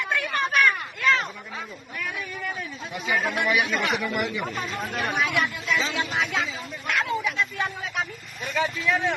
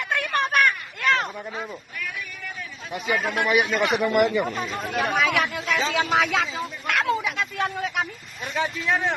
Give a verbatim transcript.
Terima, Pak. Iya. Kenakan dulu. Kasihan sama mayatnya, kasihan sama mayatnya. Mayatnya, kasihan mayatnya. Kamu udah kasihan oleh kami. Bergajinya